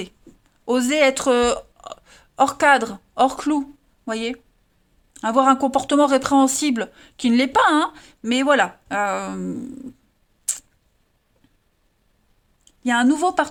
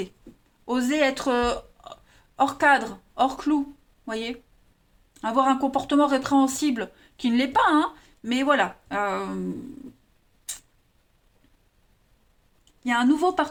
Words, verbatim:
Oser être hors cadre, hors clou, voyez. Avoir un comportement répréhensible, qui ne l'est pas, hein, mais voilà. Euh... Il y a un nouveau